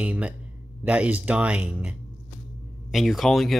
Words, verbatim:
that is dying, and you're calling him